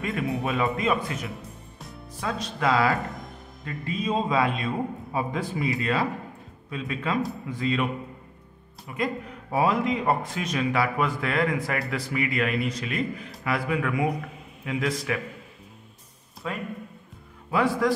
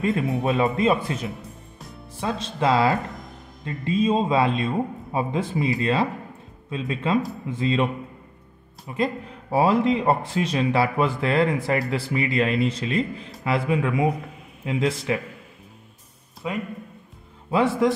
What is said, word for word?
the removal of the oxygen, such that the D O value of this media will become zero. Okay, all the oxygen that was there inside this media initially has been removed in this step. Fine. Once this